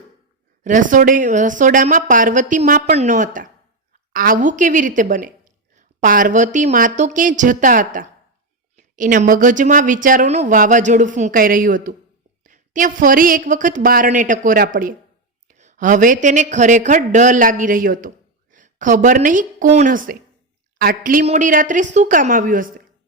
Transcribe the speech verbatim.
રસોડે રસોડામાં પાર્વતી માં પણ ન હતા. આવું કેવી રીતે બને? પાર્વતી માં તો ક્યાંય જતા હતા. એના મગજમાં વિચારોનું વાવાઝોડું ફૂંકાઈ રહ્યું હતું. ત્યાં ફરી એક વખત બારણે ટકોરા પડ્યા. હવે તેને ખરેખર ડર લાગી રહ્યો હતો. ખબર નહીં કોણ હશે, આટલી મોડી રાત્રે શું કામ આવ્યું હશે.